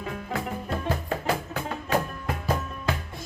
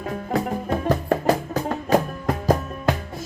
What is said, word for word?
(no speech)